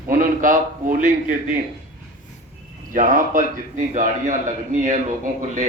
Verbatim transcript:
म्हणून कहा पोलिंग के दिन जहां पर जितनी गाड़ियां लगनी है लोगों को ले